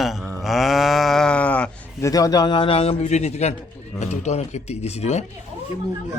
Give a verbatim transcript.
Ah, kita tengok tengok anak-anak ambil video ni tu kan. Betul-betul nak ketik di situ eh.